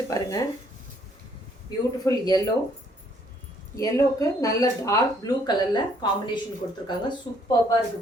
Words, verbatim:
பாருங்கள், beautiful yellow, எல்லோவுக்கு நல்ல dark blue கலரில் காம்பினேஷன் கொடுத்துருக்காங்க. சூப்பராக இருக்குது.